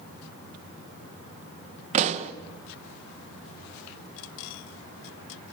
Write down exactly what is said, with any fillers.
(no speech)